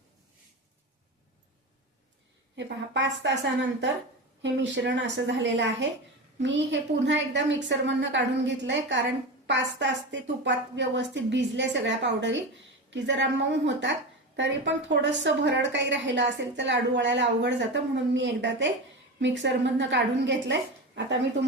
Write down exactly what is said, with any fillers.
हे पहा, पाच तासानंतर हे मिश्रण असं झालेलं आहे. मी हे पुन्हा एकदा मिक्सर मधनं काढून घेतलंय, कारण पाच तास ते तुपात व्यवस्थित भिजले सगळ्या पावडरी की जरा मऊ होतात. तरी पण थोडंसं भरड काही राहिलं असेल तर लाडू वळायला अवघड जातं, म्हणून मी एकदा ते मिक्सर मधनं काढून घेतलंय. आता मी